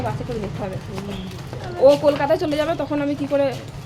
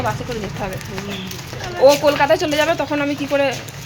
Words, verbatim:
বাসে করে যেতে হবে। ও কলকাতায় চলে যাবে, তখন আমি কি করে